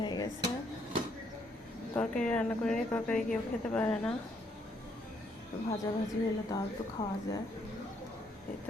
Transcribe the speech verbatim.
হয়ে গেছে। তরকারি রান্না করে নিই, তরকারি কেউ খেতে পারে না, তো ভাজা ভাজি হলে তাও একটু খাওয়া যায়। এই তো